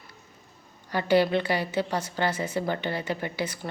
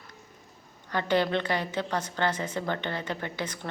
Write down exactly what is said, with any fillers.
ఆ టేబుల్కి అయితే పసుపు రాసేసి బట్టలు అయితే పెట్టేసుకున్నాను.